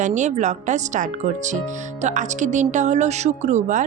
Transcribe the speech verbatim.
নিয়ে ব্লগটা স্টার্ট করছি। তো আজকের দিনটা হলো শুক্রবার।